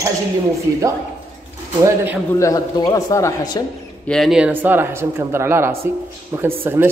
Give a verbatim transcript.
حاجه اللي مفيده. وهذا الحمد لله هاد الدوره صراحه يعني انا صراحه كنهضر على راسي ما كنستغناش